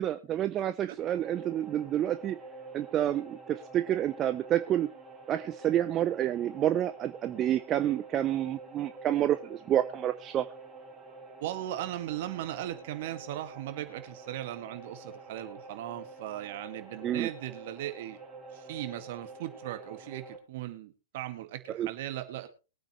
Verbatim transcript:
طب انت انا عايز اسالك سؤال، انت د دلوقتي أنت تفتكر أنت بتاكل الأكل السريع مر يعني برّه قد قد إيه؟ كام كام كام مرّة في الأسبوع، كام مرّة في الشهر؟ والله أنا من لمّا نقلت كمان صراحة ما باكل الأكل السريع لإنه عندي قصة الحلال والحرام، فيعني إمم. بالنادر لالاقي شي مثلًا food truck أو شي هيك تكون طعمه الأكل حلال لأ، لأ